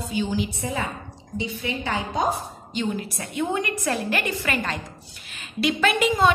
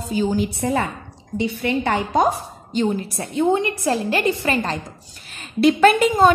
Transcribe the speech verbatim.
unit cell ആണ്. Different type of unit cell. Unit cell in the different type. Depending on